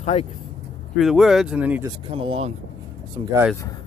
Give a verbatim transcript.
hike through the woods, and then you just come along some guys